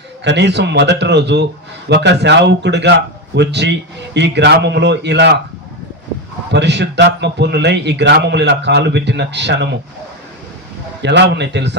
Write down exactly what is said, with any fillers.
కనీసం మొదటి రోజు ఒక సేవకుడిగా వచ్చి ఈ గ్రామంలో ఇలా పరిశుద్ధాత్మ పూర్ణులై ఈ గ్రామంలో ఇలా కాలు పెట్టిన క్షణము ఎలా ఉన్నాయి తెలుసా?